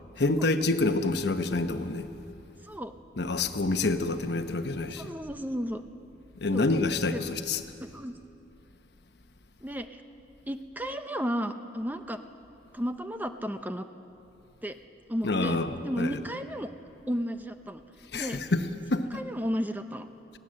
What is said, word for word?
変態チックなこともしてるわけじゃないんだもんね。そうなんかあそこを見せるとかっていうのをやってるわけじゃないし。そうそうそうそう。え何がしたいのそいつでいっかいめはなんかたまたまだったのかなって思って、でもにかいめも同じだったのでさんかいめも同じだったの